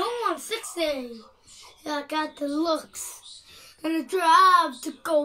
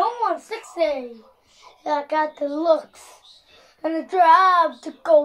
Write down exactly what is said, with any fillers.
Oh, I'm sixty. I got the looks and a drive to go.